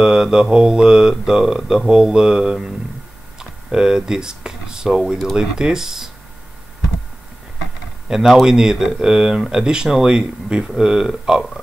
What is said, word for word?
uh, the whole uh, the the whole um, uh, disk. So we delete this, and now we need um, additionally uh,